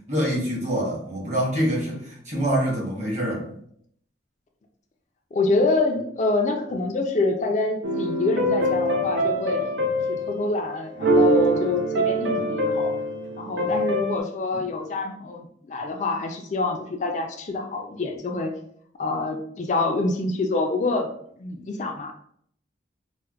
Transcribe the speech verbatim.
乐意去做的。我不知道这个是情况是怎么回事儿。我觉得，呃，那可能就是大家自己一个人在家的话，就会就是偷偷懒，然后就随便应付一口。然后，但是如果说有家人朋友来的话，还是希望就是大家吃的好一点，就会呃比较用心去做。不过，嗯，你想嘛？